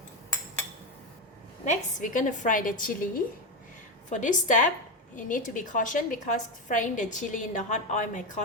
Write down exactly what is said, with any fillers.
Next, we're going to fry the chili. For this step, you need to be cautious because frying the chili in the hot oil may cause